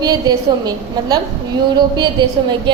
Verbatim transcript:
यूरोपीय देशों में मतलब यूरोपीय देशों में